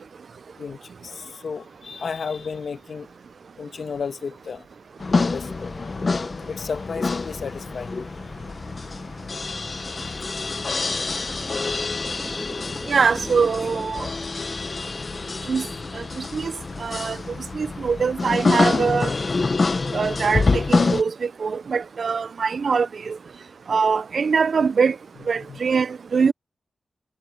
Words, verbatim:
Kimchi. So I have been making kimchi noodles with uh, pesto. It's surprisingly satisfying. Yeah, so Tus- uh, Tusney's uh, Tusney's noodles I have uh, uh, tried making those before, but uh, mine always uh, end up a bit watery. And do you?